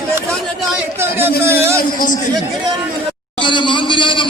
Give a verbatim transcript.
മാന്തിരായ